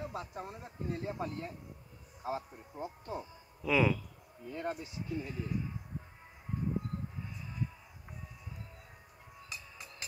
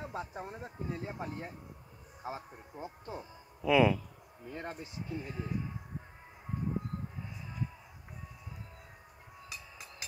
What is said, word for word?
বাচ্চা মানে কিনে লিয়ে পালিয়ে খাওয়াত করে টক তো হুম মেয়েরা বেশি কিনে লিয়ে